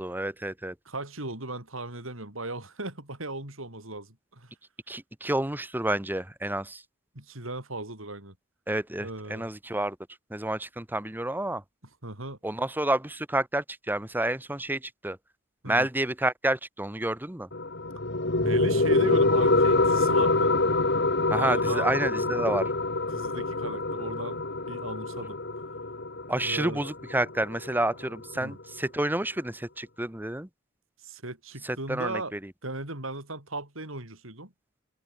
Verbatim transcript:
Evet, evet, evet. Kaç yıl oldu ben tahmin edemiyorum. Bayağı bayağı olmuş olması lazım. İki, iki, iki olmuştur bence en az. İkiden fazladır aynen. Evet, evet, en Ee, az iki vardır. Ne zaman çıktığını tam bilmiyorum ama hı hı, ondan sonra da bir sürü karakter çıktı ya. Mesela en son şey çıktı. hı. Mel diye bir karakter çıktı. Onu gördün mü? Mel'i şeyde gördüm. Arcane dizisi vardı. Aha, dizi, Oradan aynen dizide de var. dizideki karakter. Oradan bir anımsadım. Aşırı Ee, bozuk bir karakter. Mesela atıyorum, hı. sen set oynamış mıydın, set çıktığını dedin. Set Setten örnek çıktığında vereyim. denedim. Ben zaten top lane oyuncusuydum.